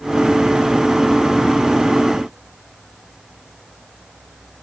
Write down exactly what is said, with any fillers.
(no speech)